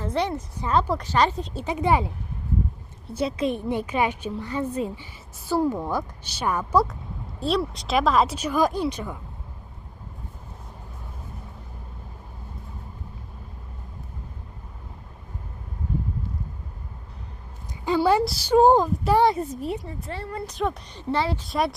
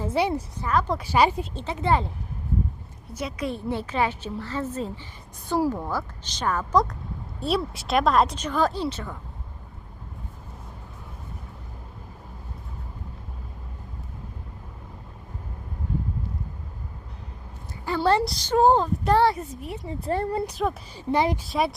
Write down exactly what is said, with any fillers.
Магазин шапок, шарфів і так далі. Який найкращий магазин сумок, шапок і ще багато чого іншого? Еменшоп, так, звісно, це Еменшоп. Навіть ще